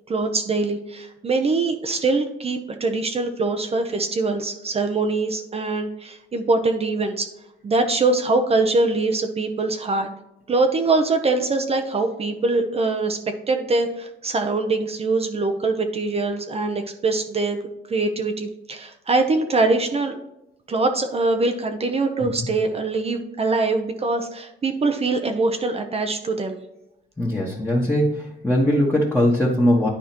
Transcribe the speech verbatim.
clothes daily. Many still keep traditional clothes for festivals, ceremonies, and important events. That shows how culture leaves a people's heart. Clothing also tells us like how people uh, respected their surroundings, used local materials, and expressed their creativity. I think traditional clothes uh, will continue to stay alive, alive because people feel emotional attached to them. Yes, you can say when we look at culture from a